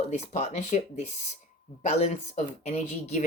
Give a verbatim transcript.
this partnership, this balance of energy given